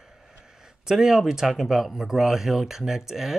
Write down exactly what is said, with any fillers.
Today I'll be talking about McGraw-Hill Connect Edge.